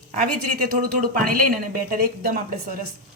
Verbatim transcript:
આવી જ રીતે થોડું થોડું પાણી લઈને અને બેટર એકદમ આપણે સરસ